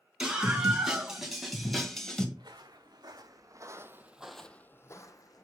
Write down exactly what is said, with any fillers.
(no speech)